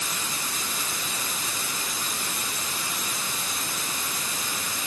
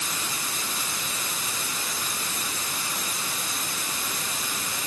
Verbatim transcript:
(no speech)